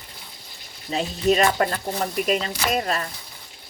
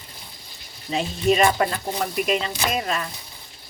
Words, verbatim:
nahihirapan akong magbigay ng pera,